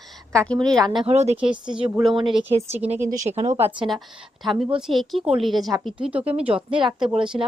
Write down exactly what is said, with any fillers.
কাকিমণি রান্নাঘরেও দেখে এসছে যে ভুলো মনে রেখে এসছে কিনা, কিন্তু সেখানেও পাচ্ছে না। ঠাম্মি বলছে এ কী করলি রে ঝাঁপি, তুই তোকে আমি যত্নে রাখতে বলেছিলাম,